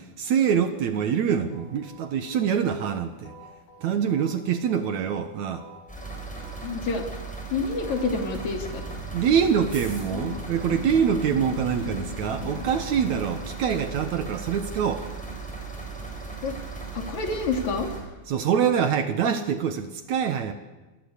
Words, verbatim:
せーのってもういるよな、あと一緒にやるな、はーなんて。誕生日ろうそく消してんのこれよ。ああ、じゃあ耳にかけてもらっていいですか。ゲイの検問？これゲイの検問か何かですか？おかしいだろう、機械がちゃんとあるからそれ使おう。え、あ、これでいいんですか？そう、それだよ、早く出してこい、それ使え早く。